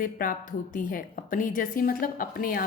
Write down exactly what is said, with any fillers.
प्राप्त होती है। अपनी जैसी मतलब अपने आप